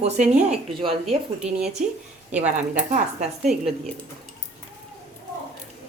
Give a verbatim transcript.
কষে নিয়ে একটু জল দিয়ে ফুটিয়ে নিয়েছি। এবার আমি দেখো আস্তে আস্তে এগুলো দিয়ে দেবো।